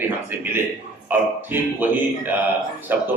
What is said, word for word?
यहाँ से मिले और ठीक वही शब्दों